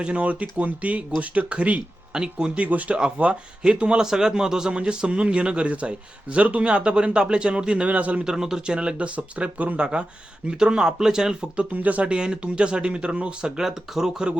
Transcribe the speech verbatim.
नियोजनावरती कोणती गोष्ट खरी आणि कोणती गोष्ट अफवा हे तुम्हाला सगळ्यात महत्त्वाचं म्हणजे समजून घेणं गरजेचं आहे। जर तुम्ही आतापर्यंत आपल्या चॅनलवरती नवीन असाल मित्रांनो तर चॅनल एकदा सबस्क्राईब करून टाका। मित्रांनो आपलं चॅनल फक्त तुमच्यासाठी आहे आणि तुमच्यासाठी मित्रांनो सगळ्यात खरोखर